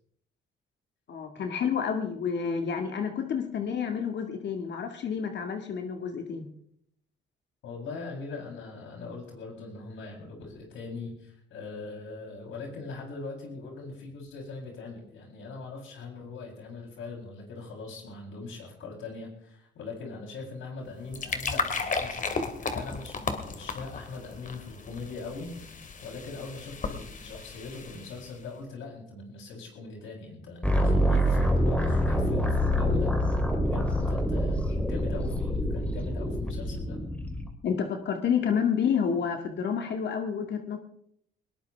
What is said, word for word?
اه كان حلو قوي، ويعني انا كنت مستنيه يعملوا جزء تاني، معرفش ليه ما تعملش منه جزء تاني. والله يا أميرة، أنا أنا قلت برضو إن هما يعملوا جزء تاني. أه ولكن لحد دلوقتي بيقولوا إن في جزء تاني بيتعمل. يعني أنا معرفش هل هو يتعمل فعلا ولا كده خلاص ما عندهمش أفكار تانية. ولكن أنا شايف إن أحمد أمين أبدع في المسلسل. يعني أنا مش من عشاق أحمد أمين في الكوميديا قوي، ولكن أول ما شفت شخصيته في المسلسل ده قلت لا، أنت ما تمثلش كوميدي تاني، أنت أنت خليك في في في الجو ده. بجد أنت أنت جامد أوي فيه، كان جامد أوي في المسلسل ده. انت فكرتني كمان بيه، هو في الدراما حلو قوي، وجهة نظر.